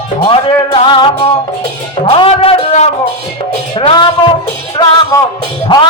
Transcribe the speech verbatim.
Hare Ram Hare Ram Ram Ram Hare